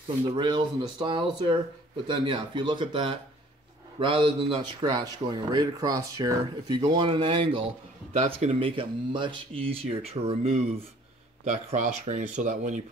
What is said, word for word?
from the rails and the stiles there. But then, yeah, if you look at that, rather than that scratch going right across here, if you go on an angle, that's going to make it much easier to remove that cross grain, so that when you